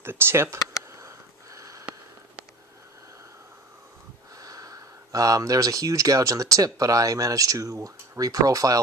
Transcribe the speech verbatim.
the tip. Um, there's a huge gouge in the tip, but I managed to reprofile